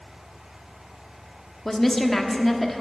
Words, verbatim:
Was Mister Maximoff at home?